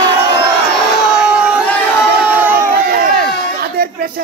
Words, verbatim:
তাদের পেশে